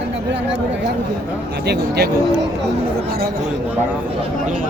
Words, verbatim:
jago jago.